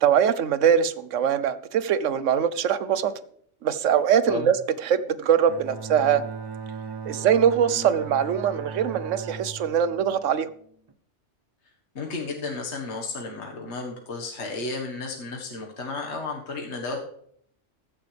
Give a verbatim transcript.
التوعية في المدارس والجوامع بتفرق لو المعلومة بتشرح ببساطة، بس أوقات آه. الناس بتحب تجرب بنفسها. إزاي نوصل المعلومة من غير ما الناس يحسوا إننا بنضغط عليهم؟ ممكن جدًا مثلًا نوصّل المعلومة بقصص حقيقية من ناس من نفس المجتمع أو عن طريق ندوات